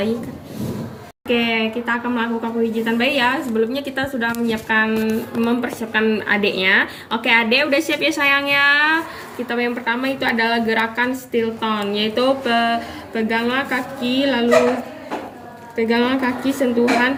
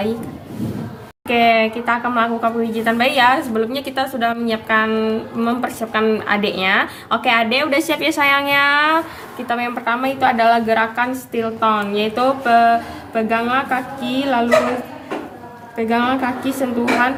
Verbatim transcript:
Oke, kita akan melakukan pemijitan bayi ya. Sebelumnya kita sudah menyiapkan, mempersiapkan adeknya. Oke, adek udah siap ya sayangnya. Kita yang pertama itu adalah gerakan Stilton, yaitu pe peganglah kaki, lalu peganglah kaki sentuhan